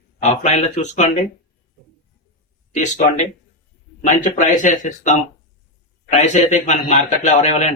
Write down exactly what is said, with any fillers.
ఆఫ్లైన్లో చూసుకోండి, తీసుకోండి. మంచి ప్రైస్ వేసి ఇస్తాం. ప్రైస్ అయితే మనకి మార్కెట్లో ఎవరు ఇవ్వలేండి.